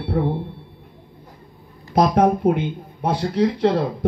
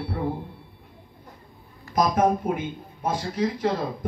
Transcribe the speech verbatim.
প্রভু পাতালপুরী বাসুকীর চরণ